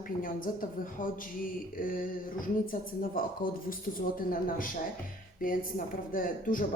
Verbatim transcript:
pieniądze, to wychodzi y, różnica cenowa około dwieście złotych na nasze, więc naprawdę dużo